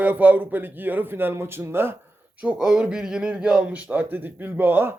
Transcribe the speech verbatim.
UEFA Avrupa Ligi yarı final maçında çok ağır bir yenilgi almıştı Atletik Bilbao.